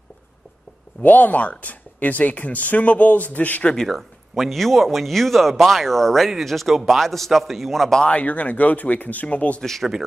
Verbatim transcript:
Walmart is a consumables distributor. When you, are, when you, the buyer, are ready to just go buy the stuff that you want to buy, you're going to go to a consumables distributor.